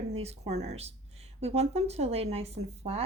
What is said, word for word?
in these corners. We want them to lay nice and flat